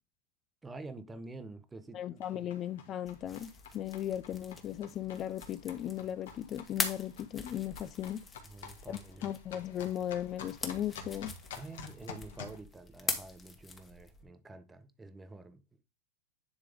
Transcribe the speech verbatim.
Ay, a mí también. Que sí, En Family me encanta, me divierte mucho, es así, me la repito y me la repito y me la repito y me fascina. en How familia. I Met Your Mother me gusta mucho. Ay, es mi favorita, la de How I Met Your Mother. Me encanta. Es mejor.